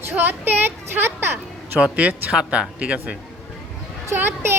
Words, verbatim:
ছতে ছাতা। ছতে ছাতা, ঠিক আছে। ছতে